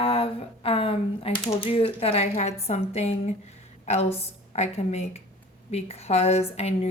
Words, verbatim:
have, um, I told you that I had something else I can make because I knew